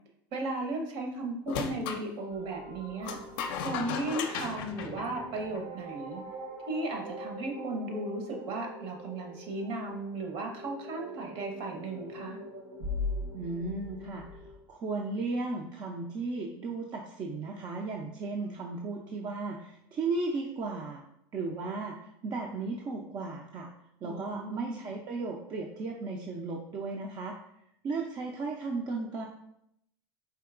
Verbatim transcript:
เวลาเลือกใช้คำพูดในวิดีโอแบบนี้อะควรเลี่ยงคำหรือว่าประโยคไหนที่อาจจะทำให้คนดูรู้สึกว่าเรากำลังชี้นำหรือว่าเข้าข้างฝ่ายใดฝ่ายหนึ่งคะอืมค่ะควรเลี่ยงคำที่ดูตัดสินนะคะอย่างเช่นคำพูดที่ว่าที่นี่ดีกว่าหรือว่าแบบนี้ถูกกว่าค่ะแล้อ๋วก็ไม่อใช้ประโยคเปรียบเทียบในเชิงลบด้วยนะคะเลือกใช้ถ้อยคำกลาง